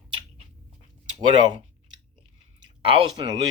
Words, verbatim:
Whatever. I was finna leave.